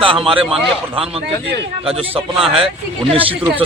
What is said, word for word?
हमारे माननीय प्रधानमंत्री जी का जो सपना है वो निश्चित रूप से